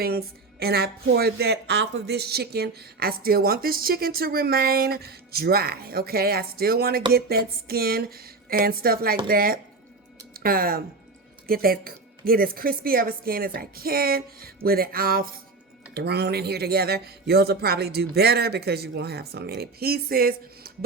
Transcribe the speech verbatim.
and I pour that off of this chicken. I still want this chicken to remain dry, okay? I still want to get that skin and stuff like that. Um, get that, get as crispy of a skin as I can with it all thrown in here together. Yours will probably do better because you won't have so many pieces.